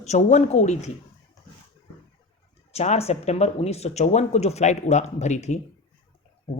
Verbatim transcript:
चौवन को उड़ी थी, चार सितंबर उन्नीस सौ चौवन को जो फ्लाइट उड़ा भरी थी